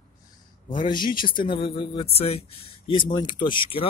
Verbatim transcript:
В гаражі частина в цей. Є маленькі точки.